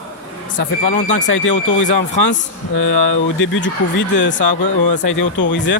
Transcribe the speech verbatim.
Ça fait pas longtemps que ça a été autorisé en France. Euh, au début du Covid, ça a, ça a été autorisé.